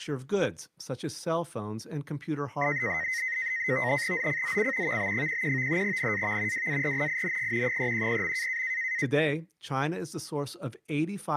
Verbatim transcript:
of goods, such as cell phones and computer hard drives. They're also a critical element in wind turbines and electric vehicle motors. Today, China is the source of eighty-five